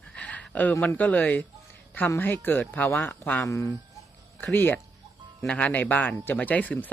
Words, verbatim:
เออมันก็เลยทำให้เกิดภาวะความเครียดนะคะในบ้านจะมาใจซึม